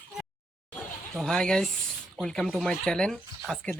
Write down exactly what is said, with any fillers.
তো hi guys, welcome to my channel. আজকে